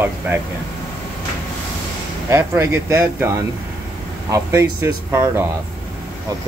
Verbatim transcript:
back in. After I get that done, I'll face this part off. I'll